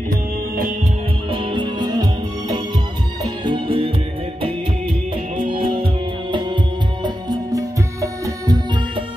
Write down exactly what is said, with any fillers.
(no speech)